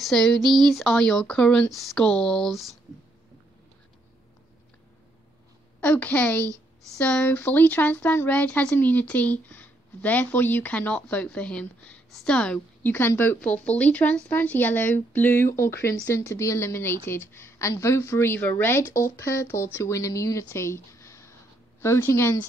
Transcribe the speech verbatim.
So these are your current scores. Okay, so fully transparent red has immunity, therefore you cannot vote for him. So you can vote for fully transparent yellow, blue or crimson to be eliminated, and vote for either red or purple to win immunity. Voting ends